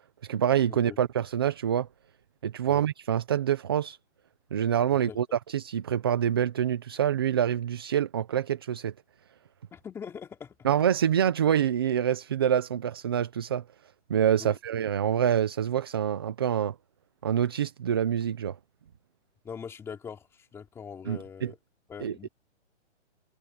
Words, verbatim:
Parce que pareil, il connaît pas le personnage, tu vois. Et tu vois un mec qui fait un Stade de France. Généralement, les gros Exactement. artistes, ils préparent des belles tenues, tout ça. Lui, il arrive du ciel en claquettes chaussettes. Mais en vrai, c'est bien, tu vois, il, il reste fidèle à son personnage, tout ça. Mais euh, ça Ouais. fait rire. Et en vrai, ça se voit que c'est un, un peu un, un autiste de la musique, genre. Non, moi je suis d'accord. Je suis d'accord en vrai. Mm. Et, euh, ouais. et-